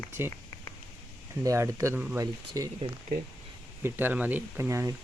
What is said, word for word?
വലിച്ച് അടുത്തതും വലിച്ച് എടുത്ത് ഇട്ടാൽ മതി. ഇപ്പം ഞാൻ